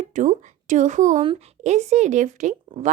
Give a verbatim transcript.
to to whom is he referring?